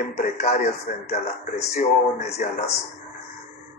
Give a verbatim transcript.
precarias frente a las presiones y a las